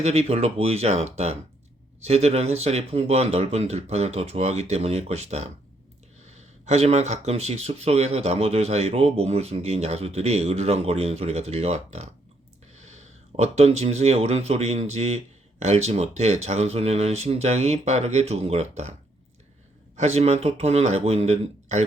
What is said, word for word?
새들이 별로 보이지 않았다. 새들은 햇살이 풍부한 넓은 들판을 더 좋아하기 때문일 것이다. 하지만 가끔씩 숲속에서 나무들 사이로 몸을 숨긴 야수들이 으르렁거리는 소리가 들려왔다. 어떤 짐승의 울음소리인지 알지 못해 작은 소녀는 심장이 빠르게 두근거렸다. 하지만 토토는 알고 있는, 알고